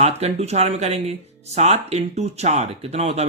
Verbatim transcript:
सात का इंटू चार में करेंगे, सात इंटू चार कितना होता है